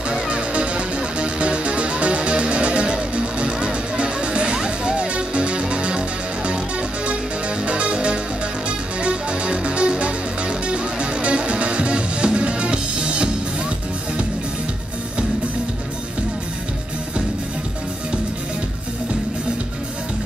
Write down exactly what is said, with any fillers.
(no speech)